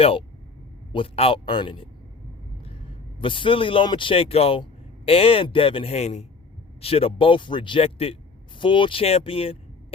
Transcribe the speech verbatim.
felt without earning it. Vasily Lomachenko and Devin Haney should have both rejected full champion